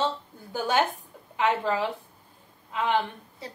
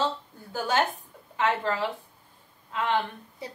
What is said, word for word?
the less eyebrows. Um, the